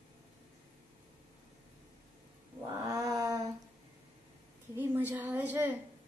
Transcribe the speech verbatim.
વાહ, કેવી મજા આવે છે.